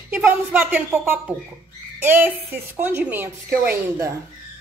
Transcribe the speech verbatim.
E vamos batendo pouco a pouco. Esses condimentos que eu ainda